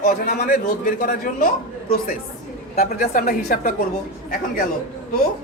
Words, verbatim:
অজানা মানে রোধ বের করার জন্য প্রসেস। তারপর জাস্ট আমরা হিসাবটা করব। এখন গেল তো